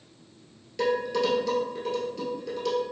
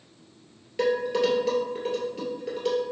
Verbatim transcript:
(no speech)